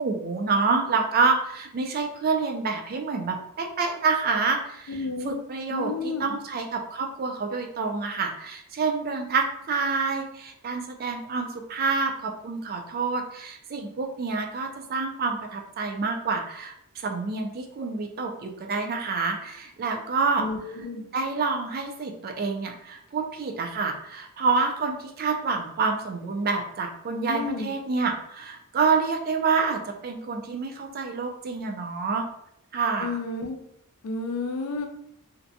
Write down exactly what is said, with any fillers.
หูเนาะ แล้วก็ไม่ใช่เพื่อเลียนแบบให้เหมือนแบบเป๊ะ ๆ นะคะ อือฝึกประโยคที่ต้องใช้กับครอบครัวเขาโดยตรงอะค่ะ เช่น เรื่องทักทาย การแสดงความสุภาพ ขอบคุณ ขอโทษ สิ่งพวกเนี้ยก็จะสร้างความประทับใจมากกว่าสำเนียงที่คุณวิตกอยู่ก็ได้นะคะ แล้วก็อืม ได้ลองให้สิทธิ์ตัวเองเนี่ยพูดผิดอะค่ะ เพราะว่าคนที่คาดหวังความสมบูรณ์แบบจากคนอืย้ายประเทม ศเนี่ย ก็เรียกได้ว่าอาจจะเป็นคนที่ไม่เข้าใจโลกจริงอะเนาะ ค่อืะ ม อืม